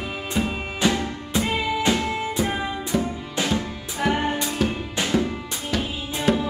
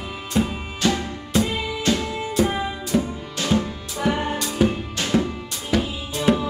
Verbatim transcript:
(no speech)